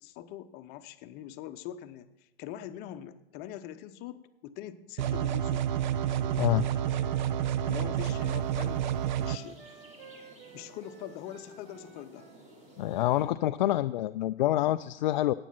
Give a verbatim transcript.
صوته او ما اعرفش كان مين بيصور، بس هو كان كان واحد منهم ثمانية وثلاثين صوت والتاني ستة وثلاثين صوت. اه مش مش كله اختار ده، هو لسه اختار ده لسه اختار ده. انا كنت مقتنع ان براون عمل سلسله حلوه.